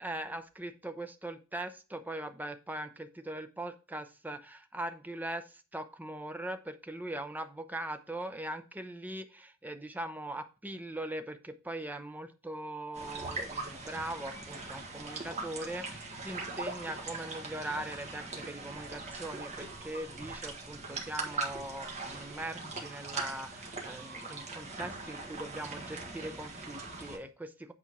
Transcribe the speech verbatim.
eh, ha scritto questo il testo, poi vabbè, poi anche il titolo del podcast, Argue Less, Talk More, perché lui è un avvocato e anche lì eh, diciamo a pillole, perché poi è molto bravo, appunto, è un comunicatore, ci insegna come migliorare le tecniche di comunicazione, perché dice appunto siamo immersi nella, eh, in contesti in cui dobbiamo gestire conflitti e questi